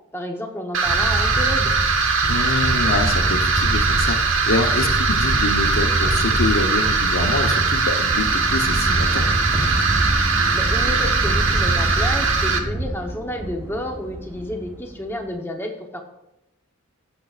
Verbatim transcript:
Par exemple, en en parlant à un collègue. Mmh, ouais, ça peut être utile de faire ça. Et alors, est-ce qu'il existe des méthodes pour s'auto-évaluer régulièrement et surtout bah, détecter ces signes atteints? Ben, une méthode que beaucoup mettent en place, c'est de tenir un journal de bord ou utiliser des questionnaires de bien-être pour faire